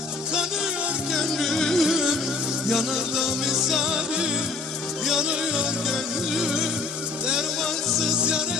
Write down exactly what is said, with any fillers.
Kanıyor gönlüm, yanında misali, yanıyor gönlüm, dermansız yara.